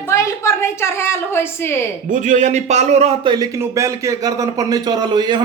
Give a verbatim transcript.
बैल पर नहीं चढ़ाल होइसे बुझियो यानी पालो रहते लेकिन वो बैल के गर्दन पर नहीं चढ़ल हो।